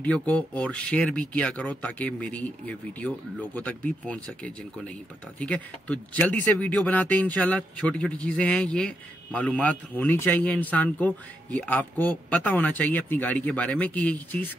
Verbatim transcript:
Video को और share भी किया करो ताकि मेरी ये वीडियो लोगों तक भी पहुंच सके जिनको नहीं पता। ठीक है, तो जल्दी से वीडियो बनाते हैं इंशाल्लाह। छोटी छोटी चीजें हैं, ये मालूमात होनी चाहिए इंसान को, ये आपको पता होना चाहिए अपनी गाड़ी के बारे में कि ये चीज